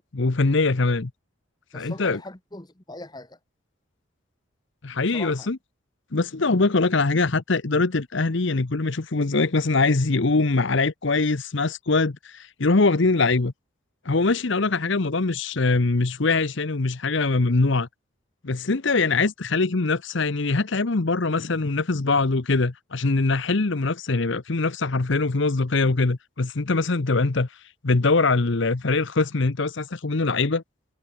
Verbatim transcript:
وفنيه كمان. بس هم فانت بيحبوا يمسكوا في اي حاجه حقيقي. بس بصراحه. انت بس انت خد بالك اقول لك على حاجه، حتى اداره الاهلي يعني كل ما يشوفوا الزمالك مثلا عايز يقوم مع لعيب كويس مع سكواد، يروحوا واخدين اللعيبه. هو ماشي، اقول لك على حاجه، الموضوع مش مش وحش يعني، ومش حاجه ممنوعه. بس انت يعني عايز تخلي في منافسه، يعني هات لعيبه من بره مثلا وننافس بعض وكده عشان نحل منافسه، يعني يبقى في منافسه حرفيا وفي مصداقيه وكده. بس انت مثلا تبقى انت بتدور على الفريق الخصم اللي انت بس عايز تاخد منه لعيبه،